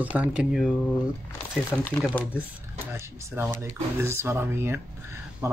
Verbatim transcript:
Sultan, can you say something about this? Assalamu alaikum. This is Maramiya.